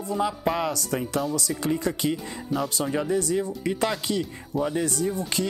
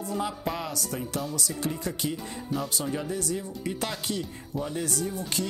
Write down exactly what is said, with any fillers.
na pasta. Então você clica aqui na opção de adesivo e tá aqui o adesivo que